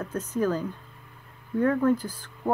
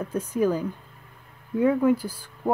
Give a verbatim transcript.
at the ceiling. We are going to squat